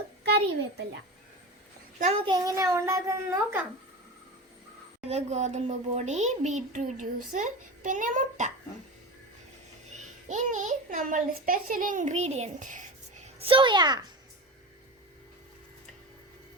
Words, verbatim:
കറിവേപ്പില. നമുക്ക് എങ്ങനെയാണ് ഉണ്ടാക്കുന്നത് നോക്കാം. അത് ഗോതമ്പ് പൊടി, ബീറ്റ്റൂട്ട് ജ്യൂസ്, പിന്നെ മുട്ട. ഇനി നമ്മളുടെ സ്പെഷ്യൽ ഇൻഗ്രീഡിയൻറ്റ് സോയ.